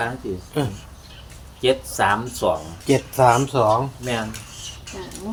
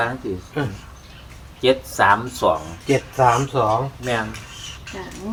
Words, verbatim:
ทั้งสี่เจ็ดสามสองเจ็ดสามสองแม่น